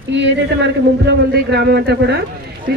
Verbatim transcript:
ఈ ఏదైతే మనకి ముంపులో ఉంది గ్రామం అంతా కూడా